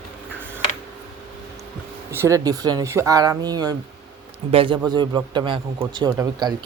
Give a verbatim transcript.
সেটা different issue. আর আমি ওই বেজা বাজা ওই ব্লগটা আমি এখন করছি, ওটা আমি কালকে